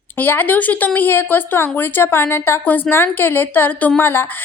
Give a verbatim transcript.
या दिवशी तुम्ही ही एक वस्तू आंघोळीच्या पाण्यात टाकून स्नान केले तर तुम्हाला